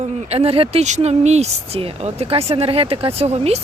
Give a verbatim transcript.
енергетичному місті. От якась енергетика цього місця